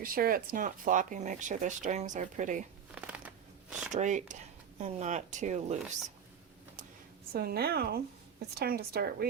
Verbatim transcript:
Make sure it's not floppy. Make sure the strings are pretty straight and not too loose. So now it's time to start weaving.